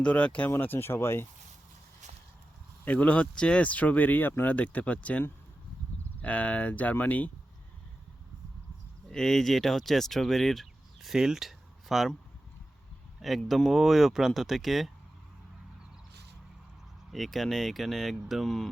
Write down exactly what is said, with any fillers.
বন্ধুরা কেমন আছেন সবাই? এগুলো হচ্ছে স্ট্রবেরি, আপনারা দেখতে পাচ্ছেন জার্মানি। এই যে এটা হচ্ছে স্ট্রবেরির ফিল্ড ফার্ম, একদম ওই প্রান্ত থেকে এখানে এখানে একদম